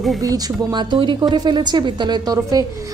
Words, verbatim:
বহু বীজ বোমা তৈরি করে ফেলেছে বিদ্যালয়ের তরফে